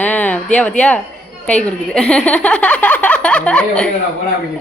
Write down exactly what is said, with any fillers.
ஆ பத்தியா பத்தியா கை கொடுக்குது